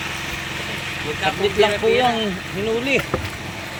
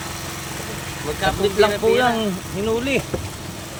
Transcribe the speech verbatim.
Saglit lang po yung hinuli.